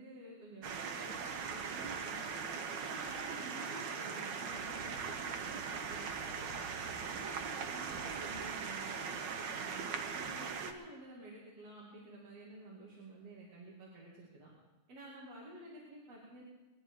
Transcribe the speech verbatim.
வந்து நம்ம எடுத்துக்கலாம் அப்படிங்கிற மாதிரியான சந்தோஷம் வந்து எனக்கு கண்டிப்பா கிடைச்சிருக்கு தான். ஏன்னா நம்ம அலுவலகத்திலயும் பார்த்தீங்கன்னா